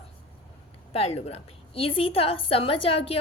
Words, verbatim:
Parallelogram. Easy था, समझ आ गया